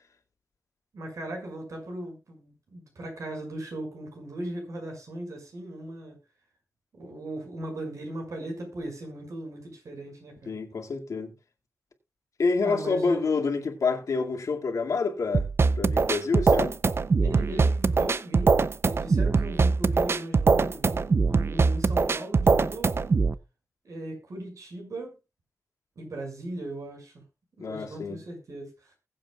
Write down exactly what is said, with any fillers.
Mas caraca, voltar pro, pro- pra casa do show com, com duas recordações assim, uma, u- uma bandeira e uma palheta, pô, ia ser muito, muito diferente, né, cara? Sim, com certeza. Em Ah, relação ao mas bando é, do, do Linkin Park, tem algum show programado pra, pra vir ao Brasil esse ano? eles vão vir, eles disseram que vão vir pro Rio, mas vão vir, vão vir em São Paulo de novo, é, Curitiba e Brasília, eu acho, Ah, mas não tenho sim. certeza.